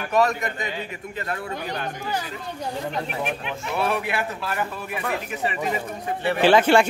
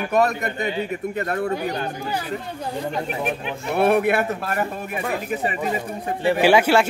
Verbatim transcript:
Call करते हैं, ठीक है। तुम क्या दारू वारू पिए? हो गया तुम्हारा, हो गया। दिल्ली के सर्दी में तुम सब खिला खिला